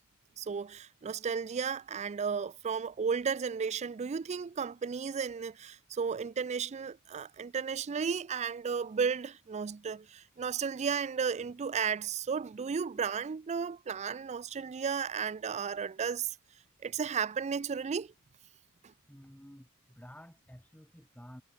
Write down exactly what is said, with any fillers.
So nostalgia and uh, from older generation, do you think companies in so international uh, internationally and uh, build nost- nostalgia and uh, into ads? So do you brand uh, plan nostalgia and uh, does it's a happen naturally?